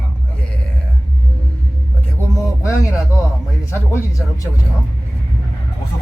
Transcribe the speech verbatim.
예. 대구 뭐 고향이라도 뭐 자주 올 일이 잘 없죠, 그죠?